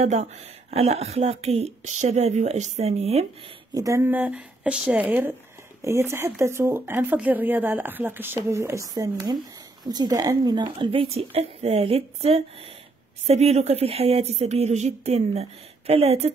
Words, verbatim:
على أخلاق الشباب وأجسامهم. إذن الشاعر يتحدث عن فضل الرياضة على أخلاق الشباب وأجسامهم ابتداء من البيت الثالث: سبيلك في الحياة سبيل جد فلا